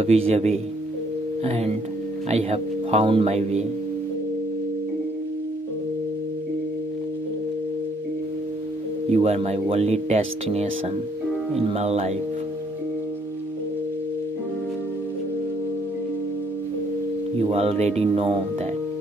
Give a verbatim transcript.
is a way, and I have found my way. You are my only destination in my life. You already know that.